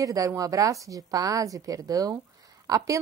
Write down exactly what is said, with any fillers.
dar um abraço de paz e perdão, apenas